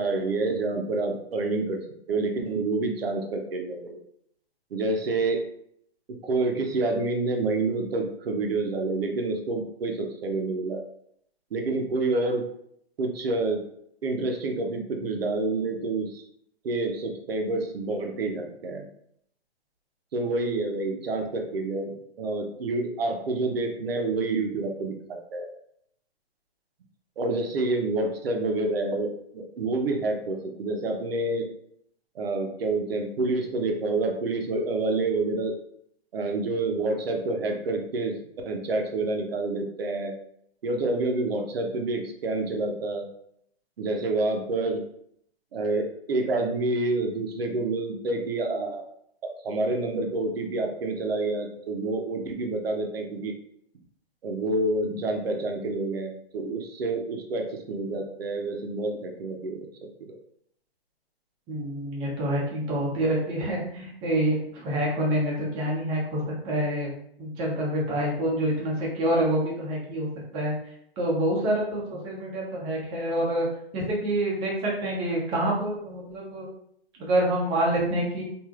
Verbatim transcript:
हुई है जहाँ पर आप अर्निंग कर सकते हो, लेकिन वो भी चांस पर किए जा रहे हैं। जैसे कोई किसी आदमी ने महीनों तक वीडियोस डाले लेकिन उसको कोई सब्सक्राइबर नहीं मिला, लेकिन कोई और कुछ इंटरेस्टिंग टॉपिक पे कुछ डाल ले तो उसके सब्सक्राइबर्स बढ़ते ही जाते हैं। तो वही है भाई, चांस का खेल है। और यू आपको जो देखना है वही यूट्यूब आपको दिखाता है। और जैसे ये व्हाट्सएप वगैरह है, वो भी हैक हो सकती है। जैसे आपने अ, क्या बोलते हैं, पुलिस को देखा होगा, पुलिस व- वाले वगैरह अ, जो व्हाट्सएप को हैक करके चैट्स वगैरह निकाल देते हैं। ये तो अभी अभी व्हाट्सएप पे भी एक स्कैम चला था। जैसे वहां पर अ, एक आदमी दूसरे को बोलता है कि अ, हमारे नंबर पे ओटीपी आपके में चला गया, तो वो ओटीपी बता देते हैं क्योंकि वो जान पहचान के लोग हैं, तो उससे उसको एक्सेस मिल जाता है। वैसे बहुत हैकिंग होती है व्हाट्सएप की। हम्म, ये तो हैकिंग तो होती रहती है। ये हैक होने में तो क्या नहीं हैक हो सकता है। चलता फिरता आईफोन जो इतना सिक्योर है वो भी तो हैक ही हो सकता है। तो बहुत सारा तो सोशल मीडिया तो हैक है। और जैसे कि देख सकते हैं कि कहाँ पर मतलब अगर हम मान लेते हैं कि